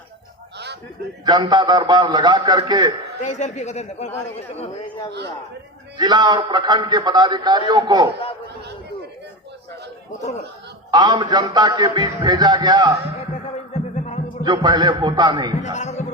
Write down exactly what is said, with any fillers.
जनता दरबार लगा करके जिला और प्रखंड के पदाधिकारियों को आम जनता के बीच भेजा गया, जो पहले होता नहीं था।